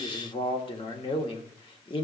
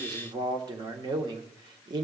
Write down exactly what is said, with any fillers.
is involved in our knowing in